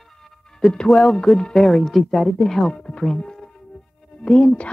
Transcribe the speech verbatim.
The twelve good fairies decided to help the prince. They entirely